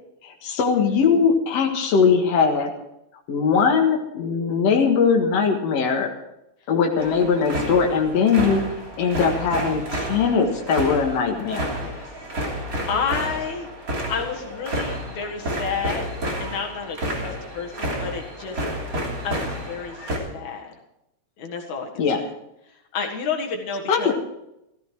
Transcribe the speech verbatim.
So you actually had one neighbor nightmare with the neighbor next door, and then you end up having tenants that were a nightmare. I I was really very sad, and I'm not a depressed person, but it just I was very sad, and that's all I can Yeah. say. I you don't even know because I